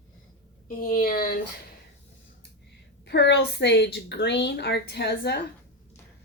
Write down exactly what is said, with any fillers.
and Pearl Sage Green Arteza.